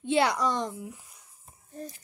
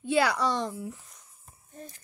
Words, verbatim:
Yeah, um...